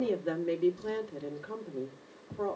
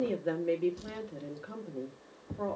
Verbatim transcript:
Many of them may be planted in company for